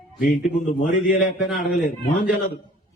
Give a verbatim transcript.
మీ ఇంటి ముందు మోరీ తీయలేకపోయినా అడగలేదు, మోహన్ చెల్లదు.